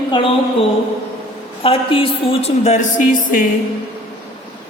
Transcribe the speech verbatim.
कणों को अति सूक्ष्मदर्शी से